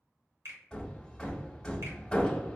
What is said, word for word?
(no speech)